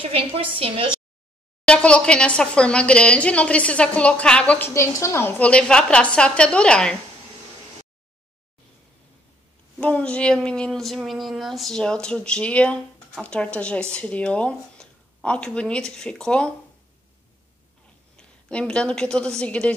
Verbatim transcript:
que vem por cima. Eu já coloquei nessa forma grande, não precisa colocar água aqui dentro não. Vou levar pra assar até dourar. Bom dia, meninos e meninas. Já é outro dia, a torta já esfriou. Ó que bonito que ficou. Lembrando que todos os ingredientes